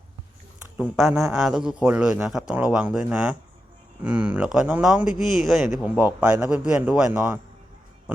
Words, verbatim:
ลุงป้าน้าอาทุกคนเลยนะครับต้องระวังด้วยนะอืมแล้วก็น้องๆพี่ๆก็อย่างที่ผมบอกไปนะเพื่อนๆด้วยเนาะ